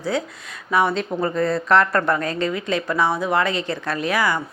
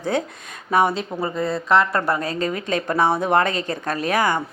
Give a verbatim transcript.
இது நான் வந்து இப்போ உங்களுக்கு காட்டுறேன் பாருங்கள். எங்கள் வீட்டில் இப்போ நான் வந்து வாடகைக்கு இருக்கேன் இல்லையா,